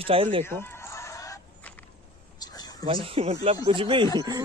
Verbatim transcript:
Style देखो भाई, मतलब कुछ भी।